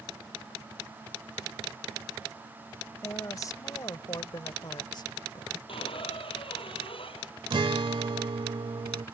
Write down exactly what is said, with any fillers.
There are smaller four-bit attacks.